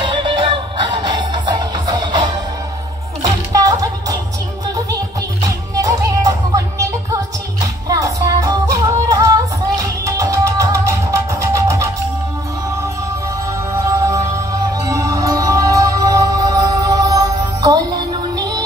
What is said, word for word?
Con